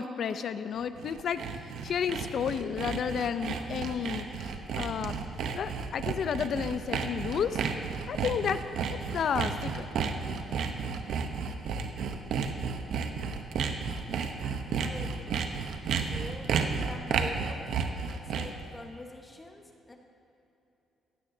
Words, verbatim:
of pressure, you know. It feels like sharing stories rather than any, uh, I can say rather than any setting rules. I think that it's the secret. Conversations